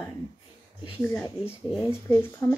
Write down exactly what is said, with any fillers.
Um, if you like these videos, please comment